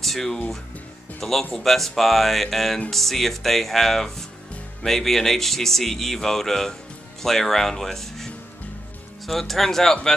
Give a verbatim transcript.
to the local Best Buy and see if they have maybe an H T C Evo to play around with. So it turns out Best